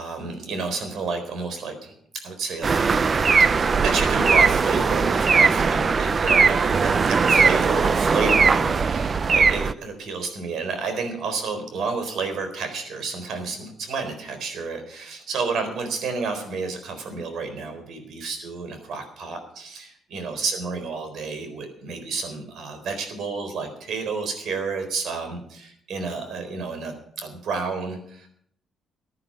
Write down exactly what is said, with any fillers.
Um, you know, something like almost like I would say like a chicken broth flavor. It, it appeals to me, and I think also along with flavor, texture. Sometimes it's mind the texture. So what I'm what's standing out for me as a comfort meal right now would be beef stew in a crock pot. You know, simmering all day with maybe some uh, vegetables like potatoes, carrots, um, in a, a you know in a, a brown